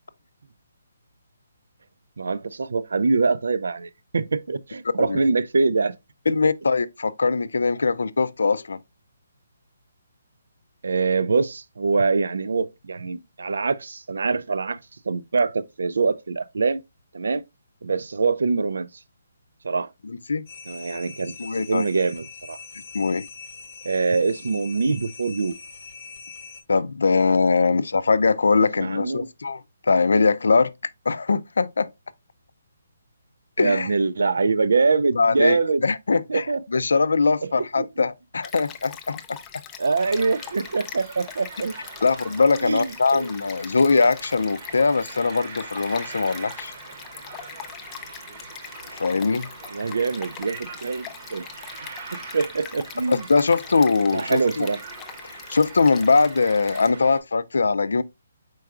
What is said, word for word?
ما هو انت صاحبك حبيبي بقى، طيب يعني اروح حبيبي. منك فين يعني؟ فيلم ايه طيب؟ فكرني كده يمكن اكون شفته اصلا. آه بص، هو يعني هو يعني على عكس، انا عارف على عكس طبيعتك في ذوقك في الافلام، تمام، بس هو فيلم رومانسي بصراحه. نسي. آه، يعني كان اسمه ايه فيلم طيب؟ جامد بصراحه. اسمه ايه؟ آه اسمه مي بيفور يو. طب آه، مش هفاجئك واقول لك ان تسمع انا عنه؟ شفته، بتاع ايميليا كلارك. يا ابن اللعيبه، جامد عليك. جامد. بالشراب الاصفر حتى. ايوه. لا خد بالك، انا أي نعم ذوقي اكشن وبتاع، بس انا برضه في الرومانس ما اقولكش. فاهمني؟ لا جامد جامد جامد. بس ده شفته. لا حلو شفته بصراحه. شفته من بعد. انا طبعا اتفرجت على جيم